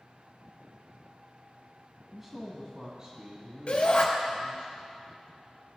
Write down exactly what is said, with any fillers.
Install the Fox speed.